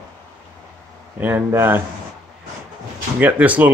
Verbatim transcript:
And uh, get this little